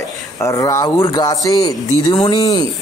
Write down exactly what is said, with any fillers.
রাহুর গাছে দিদিমণি